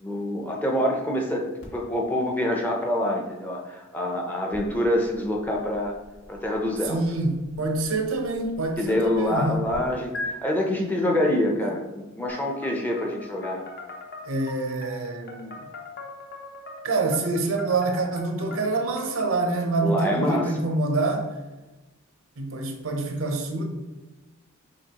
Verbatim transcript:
No, até uma hora que começa o povo viajar para lá, entendeu? A, a aventura se deslocar para a Terra dos Elfos. Sim, pode ser também, pode Que ser daí também. lá, Aham. lá a gente. Aí onde é que a gente jogaria, cara? Vamos achar um Q G pra gente jogar. É, cara, você você lembra lá na casa do Toco era massa lá, né? Lá não Lá tem é ninguém para massa. incomodar. Depois pode ficar surdo.